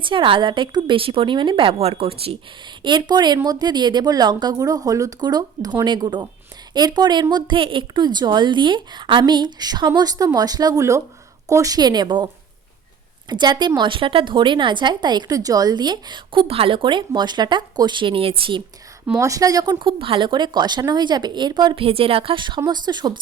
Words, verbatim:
আর আদাটা একটু বেশি পরিমাণে ব্যবহার করছি। এরপর এর মধ্যে দিয়ে দেব লঙ্কা গুঁড়ো, হলুদ গুঁড়ো, ধনে গুঁড়ো। এরপর এর মধ্যে একটু জল দিয়ে আমি সমস্ত মশলাগুলো কষিয়ে নেব। যাতে মশলাটা ধরে না যায় তাই একটু জল দিয়ে খুব ভালো করে মশলাটা কষিয়ে নিয়েছি। মশলা যখন খুব ভালো করে কষানো হয়ে যাবে এরপর ভেজে রাখা সমস্ত সবজি